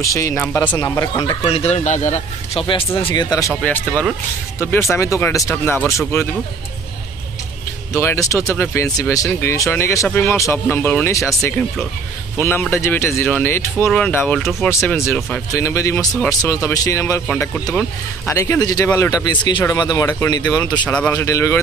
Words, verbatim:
অবশ্যই নাম্বার আছে, নাম্বারে কন্ট্যাক্ট করে নিতে পারেন, বা যারা শপে আসতেছেন সেক্ষেত্রে তারা শপে আসতে পারবেন। তো ভিউয়ার্স আমি দোকান অ্যাড্রেসটা আপনাদের আবার শো করে দেবো। দোকান অ্যাড্রেসটা হচ্ছে আপনার পেন্সি বেসেন green Swarnika shopping mall, shop number উনিশ আর সেকেন্ড ফ্লোর। ফোন নাম্বারটা যে এটা zero one eight four one double two four seven zero five. তো এই নাম্বারে ইমোস হোয়াটসঅ্যাপ তবে সেই নাম্বার কন্ট্যাক্ট করতে পারেন। আর এখানে যেটা ভালো ওটা আপনি স্ক্রিনশটের মাধ্যমে অর্ডার করে নিতে পারেন। তো সারা বাংলাদেশে ডেলিভারি করে